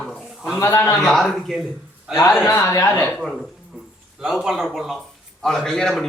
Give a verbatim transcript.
உண்மைதான். யாருக்கு கேளு, யாருன்னா அது யாரு லவ் பண்ற பொண்ணு அவளை கல்யாணம் பண்ணி